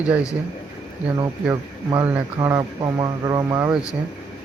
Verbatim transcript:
જાય છે, જેનો ઉપયોગ માલને ખાણ આપવામાં કરવામાં આવે છે।